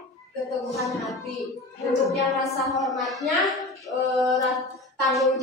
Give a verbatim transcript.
keteguhan hati. Untuk yang rasa hormatnya, eh, tanggung